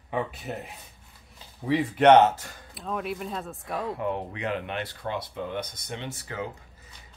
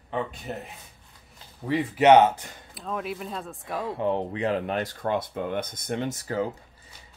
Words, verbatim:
Okay, we've got... Oh, it even has a scope. Oh, we got a nice crossbow. That's a Simmons scope.